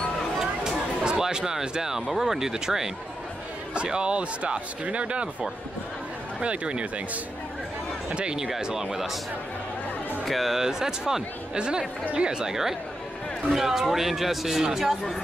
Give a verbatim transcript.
Splash Mountain is down, but we're going to do the train. See all the stops, because we've never done it before. We like doing new things. And taking you guys along with us. Because that's fun, isn't it? You guys like it, right? No. It's Woody and Jesse.